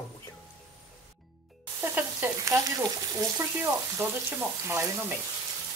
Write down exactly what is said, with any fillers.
Sad kada se gazi ruku u okružio, dodat ćemo mleveno meso.